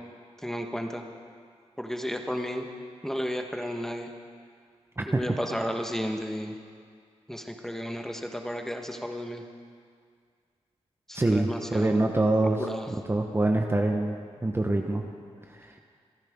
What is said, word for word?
tengo en cuenta. Porque si es por mí, no le voy a esperar a nadie. Y voy a pasar a lo siguiente y no sé, creo que es una receta para quedarse solo también. Ser Sí, porque demasiado no todos, no apurado. todos pueden estar en, en tu ritmo.